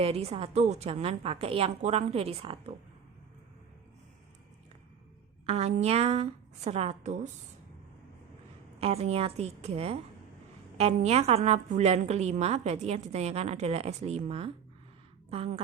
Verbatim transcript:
dari satu, jangan pakai yang kurang dari satu. A-nya seratus, R-nya tiga, N-nya karena bulan kelima berarti yang ditanyakan adalah S lima, pangkat